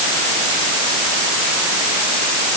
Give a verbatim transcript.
(no speech)